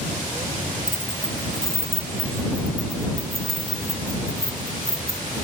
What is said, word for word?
(no speech)